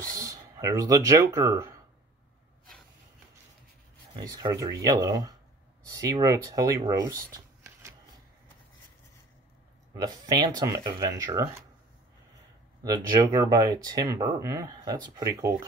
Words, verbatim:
Oops. There's the Joker. These cards are yellow. Serotelli Roast. The Phantom Avenger. The Joker by Tim Burton. That's a pretty cool